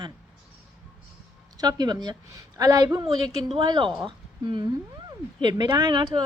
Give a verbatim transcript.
ชอบกินแบบนี้อะไรเพิ่งมูจะกินด้วยหรออืมเห็นไม่ได้นะเธอ